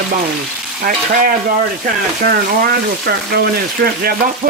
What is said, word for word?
bones. Like crabs already kind of turn orange, we'll start throwing in shrimp. Yeah, don't put